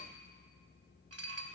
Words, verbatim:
(no speech)